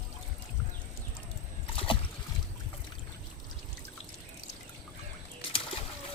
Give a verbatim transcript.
(no speech)